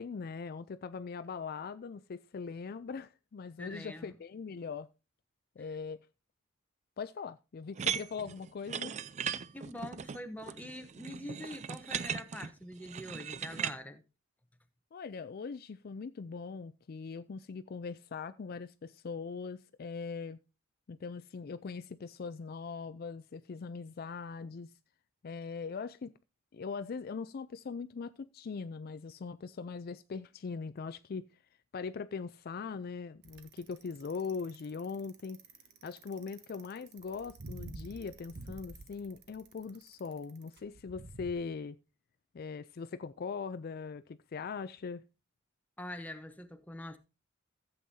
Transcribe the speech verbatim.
Sim, né? Ontem eu estava meio abalada, não sei se você lembra, mas Eu hoje já foi lembro. bem melhor. É, pode falar, eu vi que você queria falar alguma coisa. Que bom que foi bom. E me diz aí, qual foi a melhor parte do dia de hoje até agora? Olha, hoje foi muito bom que eu consegui conversar com várias pessoas. é, então, assim, eu conheci pessoas novas, eu fiz amizades. é, eu acho que eu, às vezes, eu não sou uma pessoa muito matutina, mas eu sou uma pessoa mais vespertina. Então, acho que parei para pensar, né, no que que eu fiz hoje, e ontem. Acho que o momento que eu mais gosto no dia, pensando assim, é o pôr do sol. Não sei se você, eh, se você concorda, o que que você acha? Olha, você tocou no